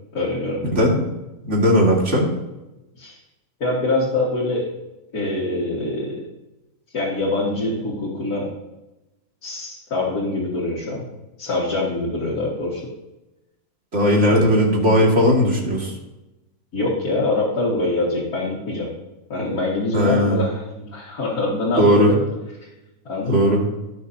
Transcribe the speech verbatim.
Ee, Neden? Neden Arapça? Ya biraz daha böyle ee, yani yabancı hukukuna sardığım gibi duruyor şu an. Saracağım gibi duruyor daha doğrusu. Daha ileride böyle Dubai falan mı düşünüyorsun? Yok ya, Araplar buraya gelecek, ben gitmeyeceğim. Ben, ben gideceğim abi Ha, burada. Orada ne yapacağım? doğru. Anladın mı? Doğru.